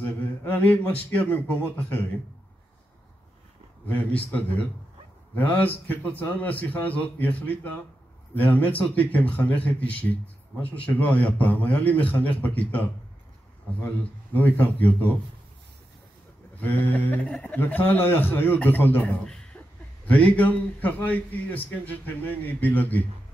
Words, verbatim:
ואני משקיע במקומות אחרים ומסתדר, ואז כתוצאה מהשיחה הזאת היא החליטה לאמץ אותי כמחנכת אישית, משהו שלא היה פעם. היה לי מחנך בכיתה, אבל לא הכרתי אותו, ולקחה עליי אחריות בכל דבר, והיא גם קבעה איתי הסכם ג'נטלמני בלעדי.